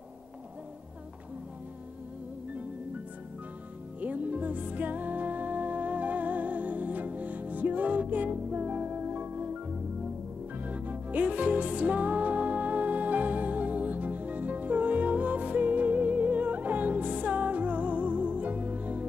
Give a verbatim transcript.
In the sky, you'll get by if you smile through your fear and sorrow.